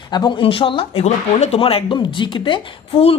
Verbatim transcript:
এবং ইনশাল্লাহ এগুলো পড়লে তোমার একদম জিকেতে ফুল